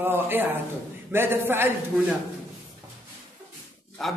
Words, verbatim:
رائعة. ماذا فعلت هنا؟